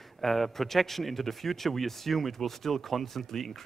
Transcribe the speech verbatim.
uh, projection into the future, we assume it will still constantly increase.